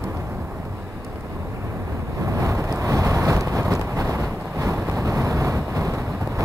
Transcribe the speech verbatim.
(no speech)